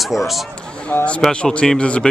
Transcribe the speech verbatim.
for us. Special teams is a big